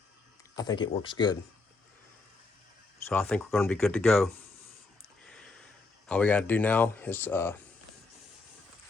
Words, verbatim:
I think it works good. So I think we're going to be good to go. All we got to do now is uh,